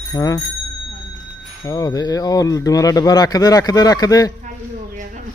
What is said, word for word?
ਹਾਂ ਉਹ ਦੇ ਉਹ ਲੱਡੂਆਂ ਦਾ ਡੱਬਾ ਰੱਖ ਦੇ ਰੱਖ ਦੇ ਰੱਖ ਦੇ